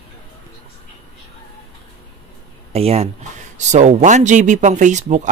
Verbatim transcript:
Ayan. So, one G B pang Facebook